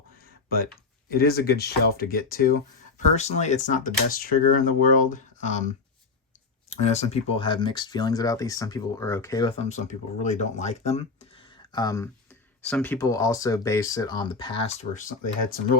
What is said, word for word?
but it is a good shelf to get to. Personally, it's not the best trigger in the world. Um, I know some people have mixed feelings about these. Some people are okay with them. Some people really don't like them. Um, some people also base it on the past where some, they had some real